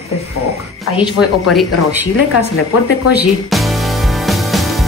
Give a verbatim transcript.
pe foc. Aici voi opări roșiile ca să le pot decoji.